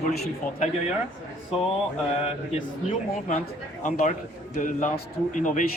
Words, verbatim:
Evolution for Tiger Year. So uh, this new movement embarked the last two innovations.